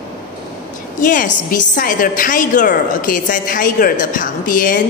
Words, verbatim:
Yes, beside the tiger. OK， 在 tiger 的旁边。